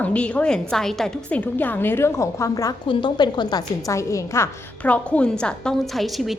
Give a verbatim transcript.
ดีเขาเห็นใจแต่ทุกสิ่งทุกอย่างในเรื่องของความรักคุณต้องเป็นคนตัดสินใจเองค่ะเพราะคุณจะต้องใช้ชีวิต